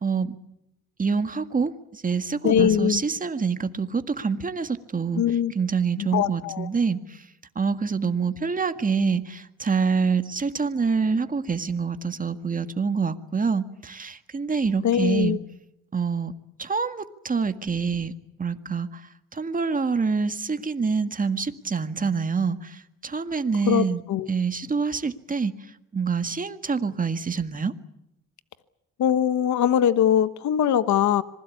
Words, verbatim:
어 이용하고 이제 쓰고 나서 네. 씻으면 되니까 또 그것도 간편해서 또 음. 굉장히 좋은 것 맞아요. 같은데 어 그래서 너무 편리하게 잘 실천을 하고 계신 것 같아서 보기가 좋은 것 같고요. 근데 이렇게 네. 어 처음부터 이렇게 뭐랄까 텀블러를 쓰기는 참 쉽지 않잖아요. 처음에는 그렇죠. 예 시도하실 때 뭔가 시행착오가 있으셨나요? 어 아무래도 텀블러가